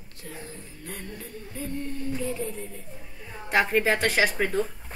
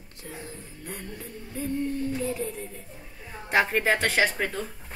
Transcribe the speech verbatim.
Так, ребята, сейчас приду.